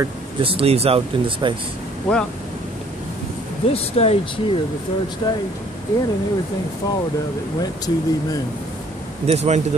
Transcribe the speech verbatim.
just leaves out into space? Well, this stage here, the third stage, it and everything forward of it went to the moon. This went to the